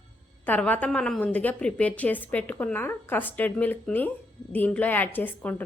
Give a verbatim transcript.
తర్వాత మనం ముందుగా ప్రిపేర్ చేసి పెట్టుకున్న కస్టర్డ్ మిల్క్ని దీంట్లో యాడ్ చేసుకుంటున్నాం.